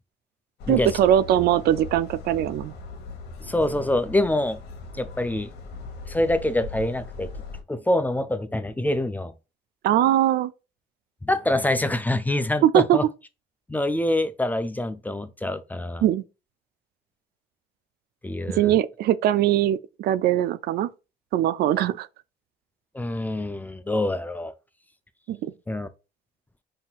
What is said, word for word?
全部で、取ろうと思うと時間かかるよな。そうそうそう。でも、やっぱり、それだけじゃ足りなくて、結局フォーの素みたいなの入れるんよ。ああ、だったら最初からイーサントの入れたらいいじゃんって思っちゃうからっうん。ていう。味に深みが出るのかな、その方が。うーん、どうやろう。うん